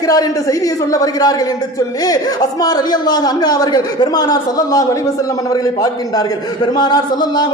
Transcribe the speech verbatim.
என்ற செய்தியை சொல்ல வருகிறார்கள் என்று சொல்லி அஸ்மா ரலியல்லாஹு அன்ஹா அவர்கள் பெருமானார் ஸல்லல்லாஹு அலைஹி வஸல்லம் அவர்களை பார்க்கின்றார்கள். பெருமானார் ஸல்லல்லாஹு